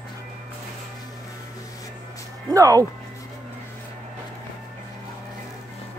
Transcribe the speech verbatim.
No!